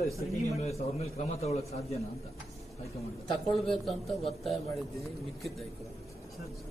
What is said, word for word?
ಕ್ರಮ ತಗೊಳ್ಳೋಕೆ ಸಾಧ್ಯನಾ ಅಂತ ಹೈಕಮಾಂಡ್ ತಗೊಳ್ಬೇಕಂತ ಒತ್ತಾಯ ಮಾಡಿದ್ದೀನಿ. ಮಿಕ್ಕಿದ್ದು ಹೈಕಮಾಂಡ್